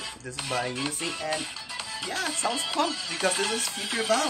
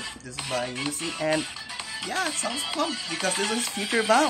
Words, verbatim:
This is by Yuzi, and yeah, it sounds plump because this is future bound.